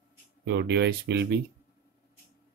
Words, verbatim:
your device will be